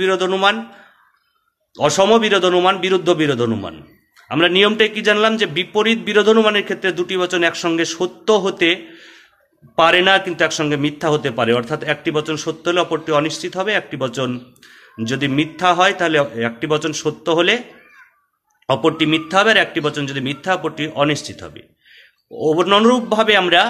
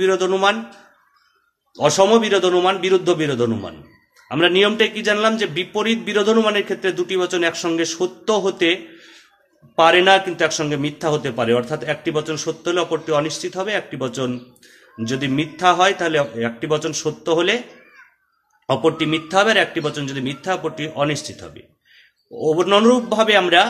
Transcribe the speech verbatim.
বিরোধ অনুমান, অসম বিরোধ অনুমান, বিরুদ্ধ বিরোধ অনুমান। আমরা নিয়মটা কি জানলাম যে বিপরীত বিরোধ অনুমানের ক্ষেত্রে দুটি বচন একসঙ্গে সত্য হতে পারে না, কিন্তু একসঙ্গে মিথ্যা হতে পারে। অর্থাৎ একটি বচন সত্য হলে অপরটি অনিশ্চিত হবে, একটি বচন যদি মিথ্যা হয় তাহলে একটি বচন সত্য হলে অপরটি মিথ্যা হবে, আর একটি বচন যদি মিথ্যা অপরটি অনিশ্চিত হবে। অনুরূপভাবে আমরা